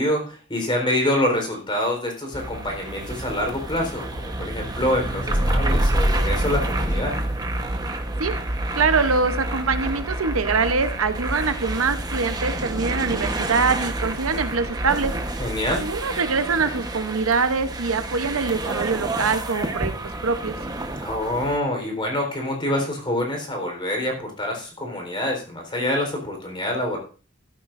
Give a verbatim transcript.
y se han medido los resultados de estos acompañamientos a largo plazo, como por ejemplo en los estadios o el ingreso a la comunidad. Sí, claro, los acompañamientos integrales ayudan a que más estudiantes terminen la universidad y consigan empleos estables. Genial. Algunos regresan a sus comunidades y apoyan el desarrollo local con proyectos propios. Oh, y bueno, ¿qué motiva a sus jóvenes a volver y aportar a sus comunidades, más allá de las oportunidades laborales?